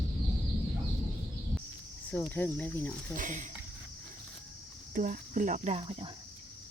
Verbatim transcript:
โซ่เทิงได้พี่น้องโซ่เทิงตัวขึ้นหลอกดาวเขาจ้ะ